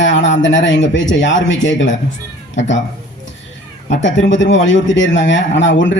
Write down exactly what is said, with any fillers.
ஆனால் அந்த நேரம் எங்கள் பேச்சை யாருமே கேட்கல. அக்கா அக்கா திரும்ப திரும்ப வலியுறுத்திட்டே இருந்தாங்க. ஆனால் ஒன்று